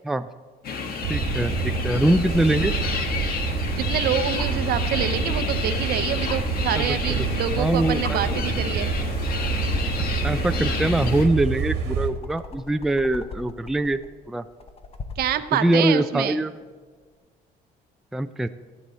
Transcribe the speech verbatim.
हाँ, ठीक है, ठीक है। रूम कितने लेंगे? जितने लोग होंगे उस हिसाब से ले लेंगे, वो तो देख ही जाएगी। अभी तो सारे चलो अभी चलो। लोगों हाँ को वो अपन ने बात ही नहीं करी है। ऐसा करते हैं ना, हॉल ले लेंगे पूरा का पूरा, उसी में वो कर लेंगे पूरा। कैंप क्योंकि आते हैं यार सारे उसमें। कैंप कैसे